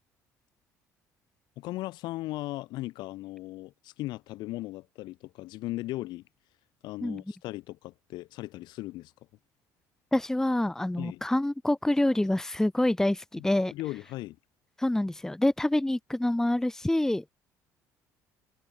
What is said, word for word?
岡村さんは何かあの好きな食べ物だったりとか自分で料理あうん、のしたりとかってされたりするんですか？私は、あの、はい。韓国料理がすごい大好きで、料理、はい。そうなんですよ。で、食べに行くのもあるし、